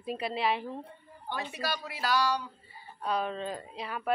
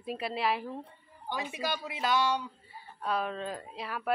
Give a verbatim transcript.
shooting करने आई हूँ अवंतिका पुरी धाम और यहाँ पर